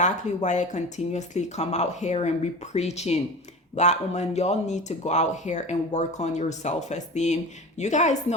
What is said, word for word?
exactly why I continuously come out here and be preaching. Black woman, y'all need to go out here and work on your self-esteem. You guys know